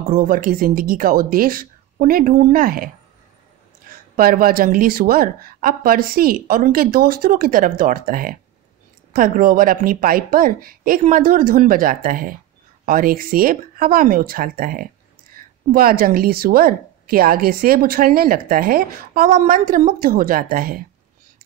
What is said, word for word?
ग्रोवर की जिंदगी का उद्देश्य उन्हें ढूंढना है, पर वह जंगली सुअर अब पर्सी और उनके दोस्तों की तरफ दौड़ता है। पर ग्रोवर अपनी पाइप पर एक मधुर धुन बजाता है और एक सेब हवा में उछालता है। वह जंगली सुअर के आगे सेब उछलने लगता है और वह मंत्र मुग्ध हो जाता है।